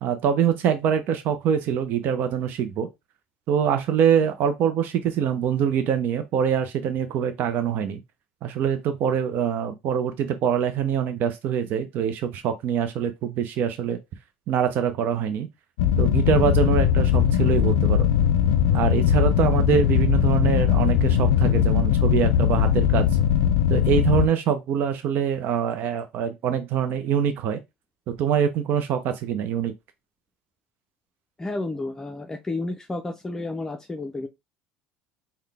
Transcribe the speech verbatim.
আ তবে হচ্ছে একবার একটা শখ হয়েছিল গিটার বাজানো শিখবো। তো আসলে অল্প, অল্প শিখেছিলাম বন্ধুর গিটার নিয়ে। পরে আর সেটা নিয়ে খুব একটা আগানো হয়নি। আসলে তো পরে আ পরবর্তীতে পড়ালেখা নিয়ে অনেক ব্যস্ত হয়ে যাই। তো এইসব শখ নিয়ে আসলে খুব বেশি আসলে নাড়াচাড়া করা হয়নি। তো গিটার বাজানোর একটা শখ ছিলই বলতে পারো। আর এছাড়া তো আমাদের বিভিন্ন ধরনের অনেকের শখ থাকে যেমন ছবি আঁকা বা হাতের কাজ। তো এই ধরনের শখগুলো আসলে আ অ্যা অনেক ধরনের ইউনিক হয়। তো তোমার এরকম কোনো শখ আছে কিনা ইউনিক? হ্যাঁ বন্ধু, আহ, একটা ইউনিক শখ আসলে আমার আছে বলতে গেলে।